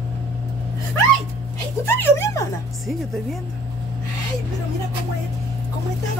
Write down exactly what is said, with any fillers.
¡Ay! ¡Ay! ¿Usted vio, mi hermana? Sí, yo estoy viendo. Ay, pero mira cómo es, cómo está